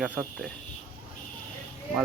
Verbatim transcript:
Gazotte.